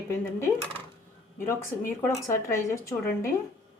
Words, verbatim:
అయిపోయిందండి. మీరు ఒకసారి మీరు కూడా ఒకసారి ట్రై చేసి చూడండి.